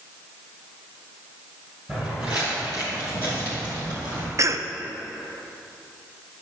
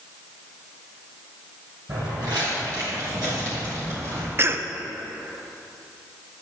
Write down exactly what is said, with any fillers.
(no speech)